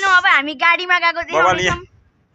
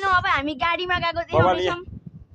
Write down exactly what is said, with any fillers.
अब हामी गाडीमा गएको थियौँ